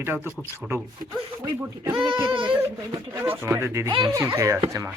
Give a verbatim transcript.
এটাও তো খুব ছোট। ওই বটিটা থেকে কেটে যেতে, ওই বটিটা তোমাদের দিদি হিমশিম খেয়ে যাচ্ছে মা।